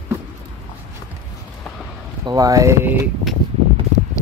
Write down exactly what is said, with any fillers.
Like...